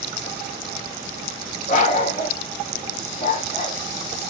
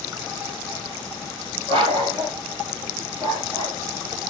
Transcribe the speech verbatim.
(no speech)